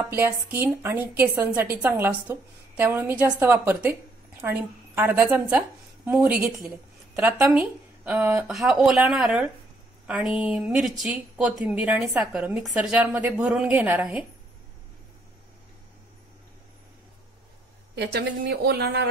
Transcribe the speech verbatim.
आपल्या स्किन आणि केसांसाठी चांगला असतो, त्यामुळे मी जास्त वापरते. आणि अर्धा चमचा मोहरी घेतलेली. तर आता मी हा ओला नारळ आणि मिरची, कोथिंबीर आणि साखर मिक्सर जार मध्ये भरून घेणार आहे. याच्यामध्ये मी ओला नारळ